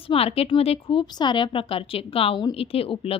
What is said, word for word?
मार्केटमध्ये खूप साऱ्या प्रकारचे गाऊन इथे उपलब्ध